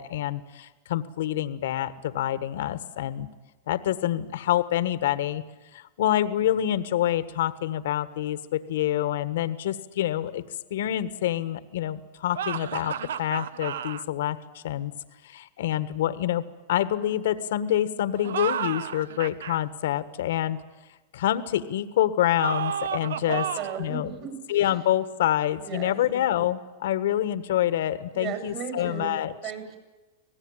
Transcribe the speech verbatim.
and completing that, dividing us. And that doesn't help anybody. Well, I really enjoy talking about these with you and then just, you know, experiencing, you know, talking about the fact of these elections and what, you know, I believe that someday somebody will use your great concept and come to equal grounds and just, you know, see on both sides. You Yes. never know. I really enjoyed it. Thank Yes, you me so too. much. Thank you.